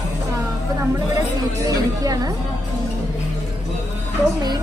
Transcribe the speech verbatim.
അപ്പോൾ നമ്മളിവിടെ സീറ്റിൽ ഇരിക്കുകയാണ്. അപ്പോൾ മെയിൻ